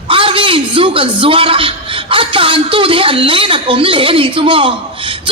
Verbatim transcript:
阿为如个做啦，啊但都得练那咁练你做么？